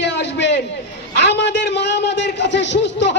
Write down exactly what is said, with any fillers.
আসবেন, আমাদের মা আমাদের কাছে সুস্থ